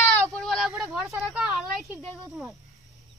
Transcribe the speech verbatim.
উপরওয়ালা উপরে ভরসা রাখো, আল্লাহ ঠিক দেখবে তোমার।